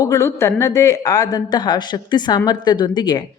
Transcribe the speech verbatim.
ಅವುಗಳು ತನ್ನದೇ ಆದಂತಹ ಶಕ್ತಿ ಸಾಮರ್ಥ್ಯದೊಂದಿಗೆ